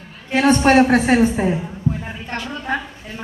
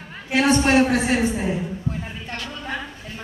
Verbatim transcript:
¿Qué nos puede ofrecer usted? Pues la rica fruta.